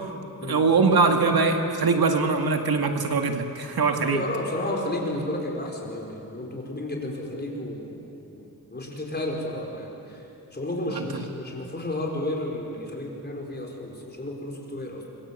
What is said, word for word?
وقوم بقى بعد كده بقى ايه الخليج بقى زي ما انا عمال اتكلم معاك بس انا واجد لك هو الخليج. لا بصراحه الخليج بالنسبه لك يبقى احسن يعني، انتوا مطلوبين جدا في الخليج و... ومش بتتهالوا بصراحه يعني. شغلكم مش حتى مش مش ما فيهوش الهاردوير اللي يخليكم تتهالوا فيه اصلا، بس شغلكم كله سوفت وير اصلا.